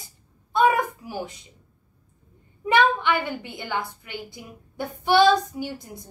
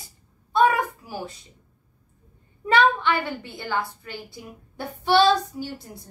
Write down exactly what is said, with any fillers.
or of motion. Now I will be illustrating the first Newton's